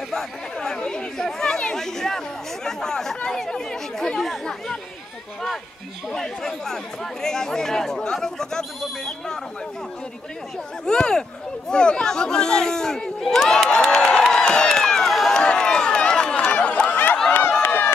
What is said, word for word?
Daarom gaat het een beetje naar mij.